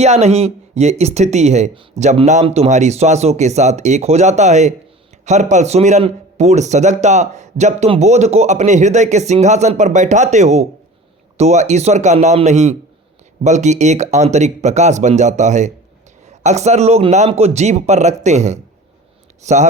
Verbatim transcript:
या नहीं, ये स्थिति है जब नाम तुम्हारी श्वासों के साथ एक हो जाता है। हर पल सुमिरन, पूर्ण सजगता। जब तुम बोध को अपने हृदय के सिंहासन पर बैठाते हो तो वह ईश्वर का नाम नहीं बल्कि एक आंतरिक प्रकाश बन जाता है। अक्सर लोग नाम को जीभ पर रखते हैं, साहब